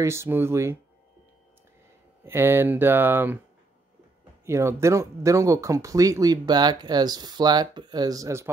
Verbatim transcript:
very smoothly, and um, you know, they don't they don't go completely back as flat as as